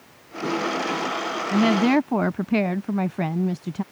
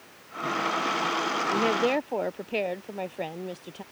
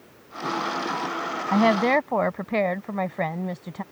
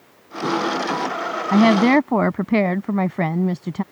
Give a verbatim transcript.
I have therefore prepared for my friend Mister Thomas